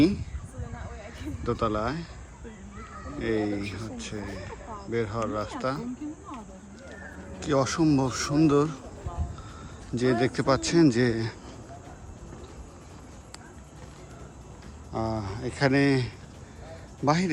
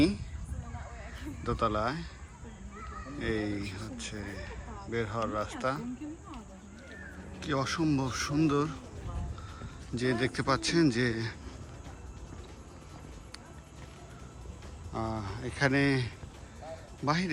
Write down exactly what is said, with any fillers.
দোতলায় এই হচ্ছে বের হওয়ার রাস্তা। কি অসম্ভব সুন্দর যে দেখতে পাচ্ছেন যে এখানে বাহিরে